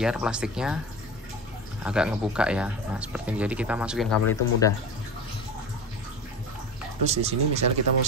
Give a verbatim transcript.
biar plastiknya agak ngebuka ya. Nah seperti ini, jadi kita masukin kabel itu mudah. Terus di sini misalnya kita mau